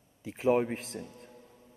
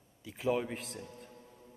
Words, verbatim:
die gläubig sind.